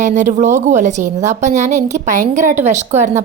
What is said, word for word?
എന്നൊരു വ്ളോഗ് പോലെ ചെയ്യുന്നത്. അപ്പോൾ ഞാൻ എനിക്ക് ഭയങ്കരമായിട്ട് വിശക്കുമായിരുന്നു.